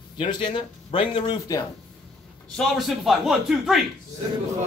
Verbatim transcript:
Do you understand that? Bring the roof down. Solve or simplify? One, two, three. Simplify.